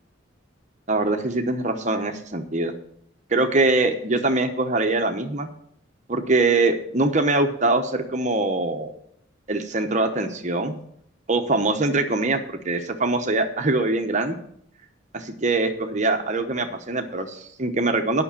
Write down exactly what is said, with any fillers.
La verdad es que sí tienes razón en ese sentido. Creo que yo también escogería la misma, porque nunca me ha gustado ser como el centro de atención, o famoso entre comillas, porque ser famoso ya es algo bien grande. Así que escogería algo que me apasione, pero sin que me reconozca.